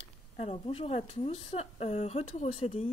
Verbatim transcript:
Alors bonjour à tous, euh, retour au C D I